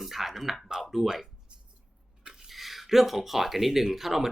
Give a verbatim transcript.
ทานน้ำหนักเบาด้วยเรื่องของพอร์ตกันนิดนึงถ้าเรามา